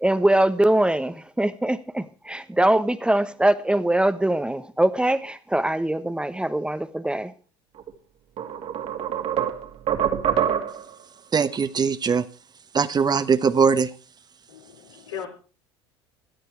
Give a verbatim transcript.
in well doing. Don't become stuck in well doing. Okay? So I yield the mic. Have a wonderful day. Thank you, Deidre. Doctor Rhonda Gabordi.